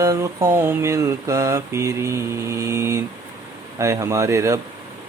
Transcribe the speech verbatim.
القوم الكافرين। ऐ हमारे रब,